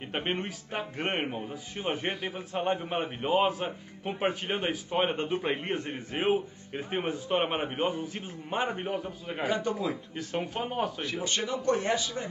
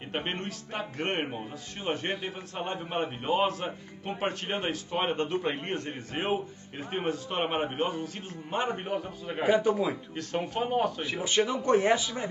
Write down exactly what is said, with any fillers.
e também no Instagram, irmãos, assistindo a gente, aí fazendo essa live maravilhosa, compartilhando a história da dupla Elias e Eliseu. Eles têm umas histórias maravilhosas, uns hinos maravilhosos, né, professor Zé Carlos? Cantam muito. E são fã nosso ainda. Se você não conhece, vai